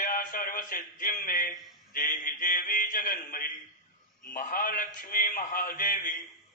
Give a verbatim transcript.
सर्वसिद्धिं मे देहि देवी जगन्मयी महालक्ष्मी महादेवी